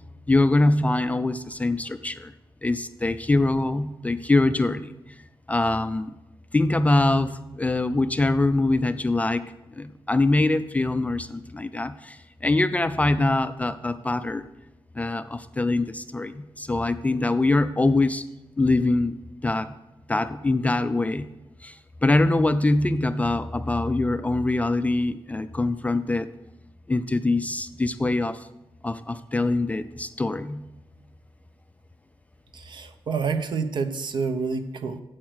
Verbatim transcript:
you're gonna find always the same structure. It's the hero, the hero journey. Um, think about uh, whichever movie that you like, uh, animated film or something like that, and you're gonna find that that, that pattern uh, of telling the story. So I think that we are always living that that in that way. But I don't know what do you think about about your own reality uh, confronted into this this way of of, of telling the, the story. Well, actually, that's uh, really cool.